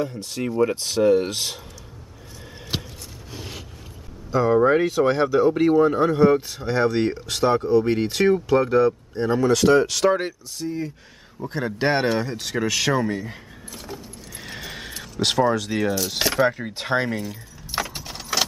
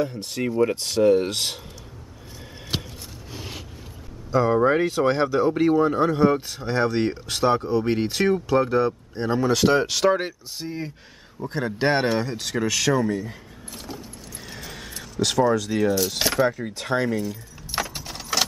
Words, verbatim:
and see what it says. Alrighty, so I have the O B D one unhooked, I have the stock O B D two plugged up, and I'm going to start start it and see what kind of data it's going to show me as far as the uh, factory timing.